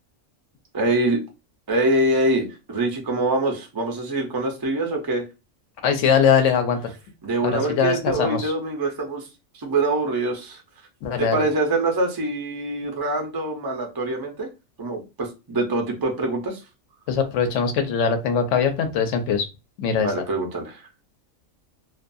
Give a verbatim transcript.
Ey, ey, ey, ey, Richie, ¿cómo vamos? ¿Vamos a seguir con las trivias o qué? Ay, sí, dale, dale, aguanta. De Ahora una sí ya porque de hoy de descansamos. domingo estamos súper aburridos. Dale, ¿Te parece dale. hacerlas así random, aleatoriamente? Como, pues, de todo tipo de preguntas. Pues aprovechamos que yo ya la tengo acá abierta, entonces empiezo. Mira Vale, esta. pregúntale.